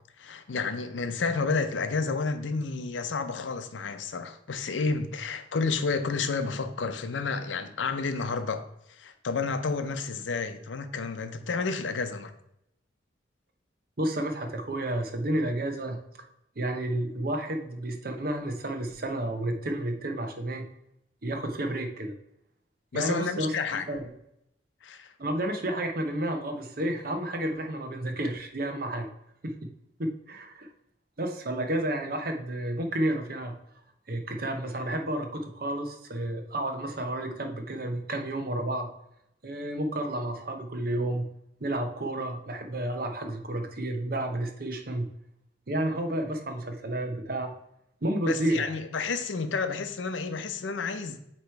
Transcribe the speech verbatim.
يعني من ساعة ما بدأت الأجازة وأنا الدنيا صعبة خالص معايا الصراحة. بس إيه، كل شوية كل شوية بفكر في إن أنا يعني أعمل إيه النهاردة. طب أنا أطور نفسي إزاي؟ طب أنا الكلام ده، أنت بتعمل إيه في الأجازة يا ماركو؟ بص يا مدحت يا اخويا، صدقني الاجازه يعني الواحد بيستناها من السنه للسنه او من الترم للترم عشان ايه ياخد فيها بريك كده. بس يعني ما بص بنعملش فيها مثلا حاجة. احنا ما بنعملش فيها حاجه، احنا بننام اه بس ايه اهم حاجه ان احنا ما بنذاكرش، دي اهم حاجه. بس فالاجازه يعني الواحد ممكن يقرا فيها كتاب مثلا. بحب اقرا كتب خالص، اقعد مثلا اقرا لي كتاب كده كام يوم ورا بعض. ممكن اطلع مع اصحابي كل يوم نلعب كوره، بحب العب حجز كوره كتير، بلعب بلاي ستيشن. يعني هو بقى بسمع مسلسلات بتاع، المهم بس بتضيع. يعني بحس إني بتاع بحس إن أنا إيه بحس إن أنا عايز